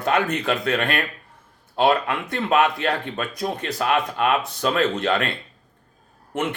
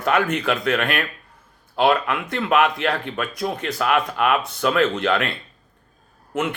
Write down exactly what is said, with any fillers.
पड़ताल भी करते रहें। और अंतिम बात यह कि बच्चों के साथ आप समय गुजारें, उनके